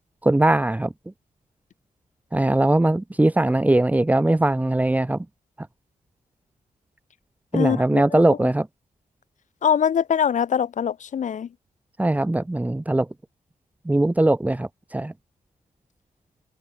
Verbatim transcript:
คนบ้าครับ ใช่ครับเราก็มาชี้สั่งนางเอกนางเอกก็ไม่ฟังอะไรเงี้ยครับเป็นหนังแบบแนวตลกเลยครับอ๋อมันจะเป็นออกแนวตลกตลกใช่ไหมใช่ครับแบบมันตลกมีมุกตลกด้วยครับใช่